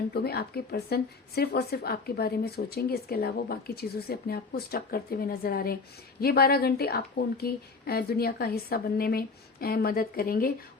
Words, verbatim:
घंटों में आपके पर्सन सिर्फ और सिर्फ आपके बारे में सोचेंगे, इसके अलावा बाकी चीजों से अपने आप को स्टक करते हुए नजर आ रहे हैं। ये बारह घंटे आपको उनकी दुनिया का हिस्सा बनने में मदद करेंगे